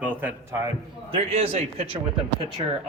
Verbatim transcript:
both at the time. There is a picture within picture